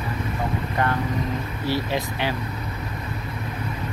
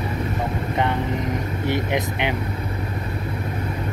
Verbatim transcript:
tongkang I S M.